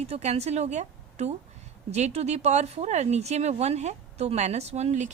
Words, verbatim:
तो कैंसिल हो गया, to J to the power four और नीचे में वन है तो माइनस वन लिखे